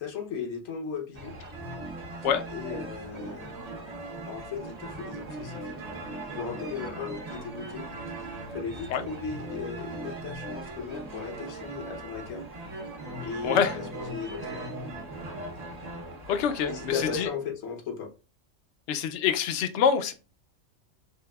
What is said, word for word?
Sachant qu'il y a des tombeaux à piller Ouais. et heu, bah, en fait, il te faut des armes spécifiques. Je me rappelle, il y en a un qui était bloqué. Fallait juste Ouais. trouver, heu, une attache, un instrument pour l'attacher à ton A K et Ouais. bah, supposé OK, OK. Et si Mais tu as c'est pas dit ça, en fait, ça rentre pas. mais c'est dit explicitement ou c'est